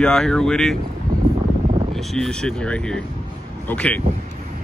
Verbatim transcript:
Out here with it, and she's just sitting right here. Okay.